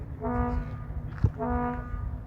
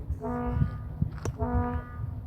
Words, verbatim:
(no speech)